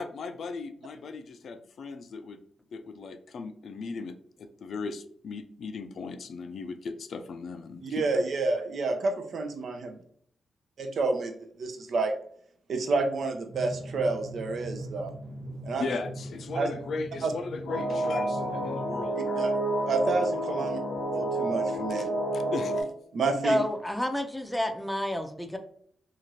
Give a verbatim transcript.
My buddy, my buddy just had friends that would that would like come and meet him at, at the various meet, meeting points, and then he would get stuff from them. And yeah, yeah, yeah. A couple of friends of mine have. They told me that this is like it's like one of the best trails there is, though. And I, yeah, it's, it's one I, of the great. It's I, one of the great treks in, in the world. A, a thousand kilometers is too much for me. My feet. So how much is that in miles? Because